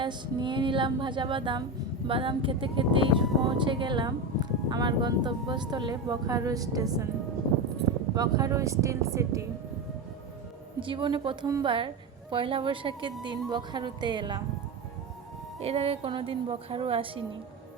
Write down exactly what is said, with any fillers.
নিয়ে নিলাম ভাজা বাদাম। বাদাম খেতে খেতেই পৌঁছে গেলাম আমার গন্তব্যস্থলে Bokaro station, Bokaro still city. জীবনে প্রথমবার পয়লা বৈশাখের দিন বোকারোতে এলাম। এর আগে কোনো দিন বোকারো আসিনি।